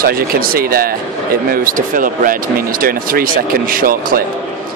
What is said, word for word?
So as you can see there, it moves to Philip Red, meaning it's doing a three second short clip.